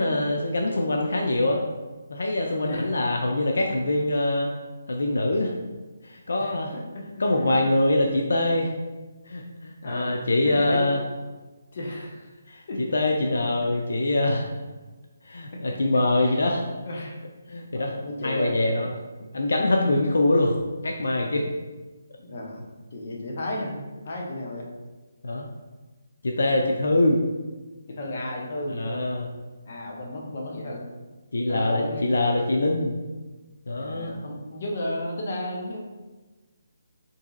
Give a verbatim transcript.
Ờ, gánh xung quanh khá nhiều á. Tôi thấy, ơ, xung quanh ảnh là hầu như là các thành viên, ơ, thành viên nữ có có một vài người như là chị T, ờ, chị, ơ Ch chị T, chị N, chị, ơ, ờ, chị M gì đó. Thì đó, hai bài nhạc rồi, anh gánh hết nguyên cái khu đó luôn, ác ma kiếp. À, chị chị Thái nè, Thái chị nào vậy? Đó, chị T là chị Thư. Chị Thư, à, chị Thư. Ờ. À, quên mất, quên mất chị Thư. Chị L là chị L là chị Linh. Đó. À, trước, ơ, tính ra